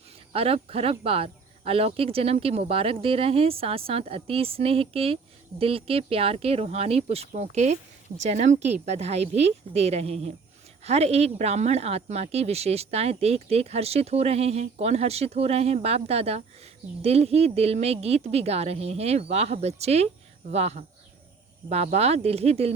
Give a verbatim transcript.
अरब खरब बार अलौकिक जन्म की मुबारक दे रहे हैं, साथ साथ अति स्नेह के, दिल के प्यार के, रूहानी पुष्पों के जन्म की बधाई भी दे रहे हैं। हर एक ब्राह्मण आत्मा की विशेषताएं देख देख हर्षित हो रहे हैं। कौन हर्षित हो रहे हैं? बाप दादा दिल ही दिल में गीत भी गा रहे हैं, वाह बच्चे वाह। बाबा दिल ही दिल